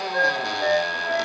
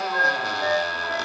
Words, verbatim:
(no speech)